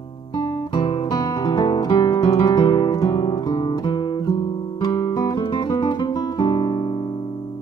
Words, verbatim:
(no speech)